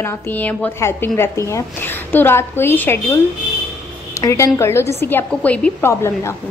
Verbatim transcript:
बनाती हैं, बहुत हेल्पिंग रहती हैं। तो रात को ही शेड्यूल रिटर्न कर लो जिससे कि आपको कोई भी प्रॉब्लम ना हो।